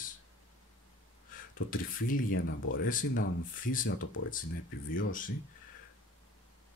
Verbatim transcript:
Το τριφύλι, για να μπορέσει να ανθίσει, να το πω έτσι, να επιβιώσει,